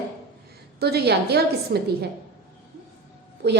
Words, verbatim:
तो जो याज्ञवल्क्य स्मृति है वो